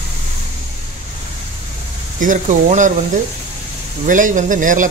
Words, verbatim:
இதற்கு ஓனர் வந்து விலை வந்து நேரில்